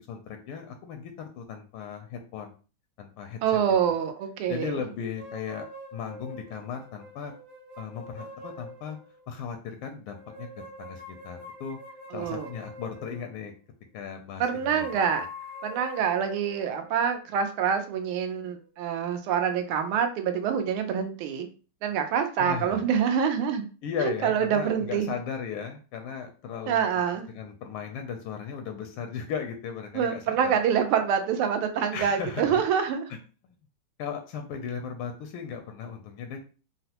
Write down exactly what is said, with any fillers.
Soundtrack-nya aku main gitar tuh tanpa headphone, tanpa headset gitu. Oh, Jadi oke. lebih kayak manggung di kamar tanpa, eee, memperha apa, tanpa mengkhawatirkan dampaknya ke tetangga sekitar. Itu salah Oh. satunya, aku baru teringat nih ketika bahas Pernah ini. nggak pernah nggak lagi, apa, keras-keras bunyiin, eee, suara di kamar, tiba-tiba hujannya berhenti? Dan nggak kerasa kalau Nah, udah iya ya, kalau udah karena nggak berhenti? sadar ya, karena terlalu fokus Heeh. dengan permainan dan suaranya udah besar juga gitu ya, barangkali Eee, nggak pernah sadar. nggak dilempar batu sama tetangga gitu? Kalau sampai dilempar batu sih nggak pernah untungnya deh.